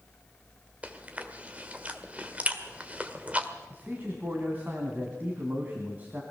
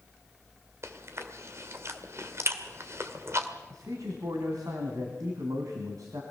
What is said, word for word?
Features bore no sign of that deep emotion which